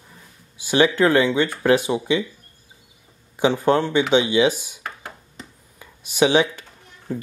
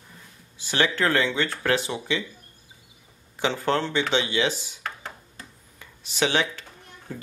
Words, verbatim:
Select your language, press OK. Confirm with the yes. Select